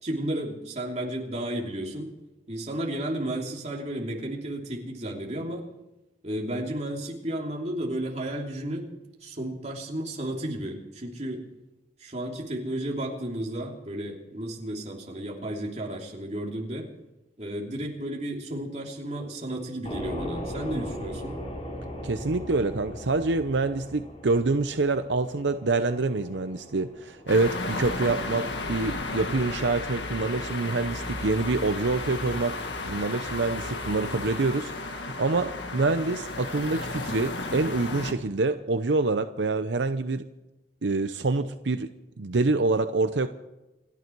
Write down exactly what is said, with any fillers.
Ki bunları sen bence daha iyi biliyorsun. İnsanlar genelde mühendisliği sadece böyle mekanik ya da teknik zannediyor ama e, bence mühendislik bir anlamda da böyle hayal gücünü somutlaştırma sanatı gibi. Çünkü şu anki teknolojiye baktığımızda böyle nasıl desem sana yapay zeka araçlarını gördüğünde e, direkt böyle bir somutlaştırma sanatı gibi geliyor bana. Sen ne düşünüyorsun? Kesinlikle öyle kanka. Sadece mühendislik gördüğümüz şeyler altında değerlendiremeyiz mühendisliği. Evet, bir köprü yapmak, bir yapı inşa etmek, bunların hepsi mühendislik, yeni bir obje ortaya koymak, bunların hepsi mühendislik, bunları kabul ediyoruz. Ama mühendis aklındaki fikri en uygun şekilde obje olarak veya herhangi bir e, somut bir delil olarak ortaya